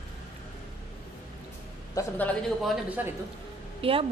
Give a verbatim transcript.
Terus sebentar lagi juga pohonnya besar itu. Iya,